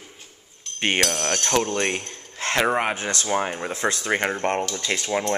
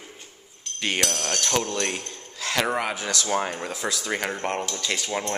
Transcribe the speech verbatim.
be a, a totally heterogeneous wine where the first three hundred bottles would taste one way.